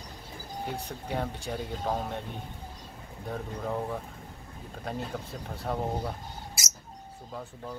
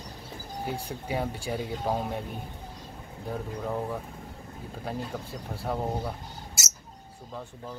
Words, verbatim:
देख सकते हैं बेचारे के पाँव में अभी दर्द हो रहा होगा, ये पता नहीं कब से फंसा हुआ होगा। सुबह सुबह